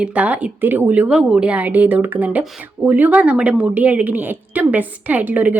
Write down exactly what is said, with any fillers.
ഇത്തിരി ഉലുവ കൂടി ആഡ് ചെയ്ത് കൊടുക്കുന്നുണ്ട്. ഉലുവ നമ്മുടെ മുടി അഴകിന് ഏറ്റവും ബെസ്റ്റ് ആയിട്ടുള്ള ഒരു